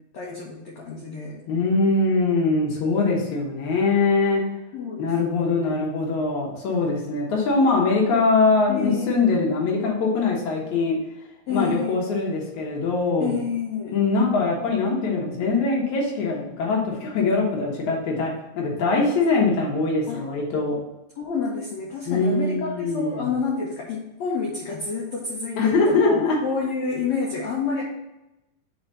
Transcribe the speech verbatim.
大丈夫って感じで。うーん、そうですよね。そうですね。なるほど、なるほど。そうですね。私はまあアメリカに住んでる、アメリカの国内最近、えまあ旅行すえるんですけれえど、うん、ええなんかやっぱりなんていうのか、全然景色がガラッとヨーロッパとは違って、だい、なんか大自然みたいなのが多いですね、あ、割と。そうなんですね。確うーかにアメリカってそう、あの、ん。なんていうんですか、一本道がずっと続いてるという、こういうイメージがあんまり